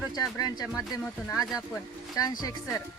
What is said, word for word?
च्या ब्रँडच्या माध्यमातून आज आपण चांद शेख सर